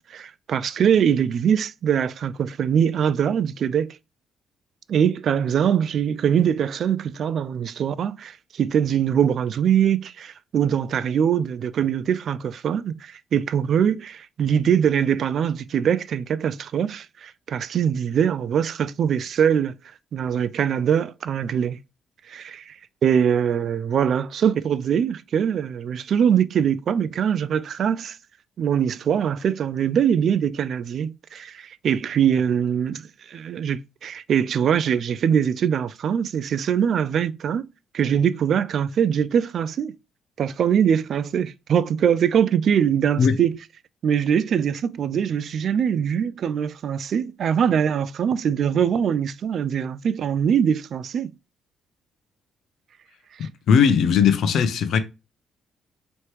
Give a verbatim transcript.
Parce qu'il existe de la francophonie en dehors du Québec. Et par exemple, j'ai connu des personnes plus tard dans mon histoire qui étaient du Nouveau-Brunswick ou d'Ontario, de, de communautés francophones. Et pour eux, l'idée de l'indépendance du Québec, c'était une catastrophe parce qu'ils se disaient, on va se retrouver seul dans un Canada anglais. Et euh, voilà, tout ça pour dire que euh, je me suis toujours dit Québécois, mais quand je retrace mon histoire, en fait, on est bel et bien des Canadiens. Et puis, euh, je, et tu vois, j'ai, j'ai fait des études en France et c'est seulement à vingt ans que j'ai découvert qu'en fait, j'étais français. Parce qu'on est des Français. En tout cas, c'est compliqué l'identité. Oui. Mais je voulais juste te dire ça pour dire, je me suis jamais vu comme un Français avant d'aller en France et de revoir mon histoire et de dire, en fait, on est des Français. Oui, oui, vous êtes des Français. C'est vrai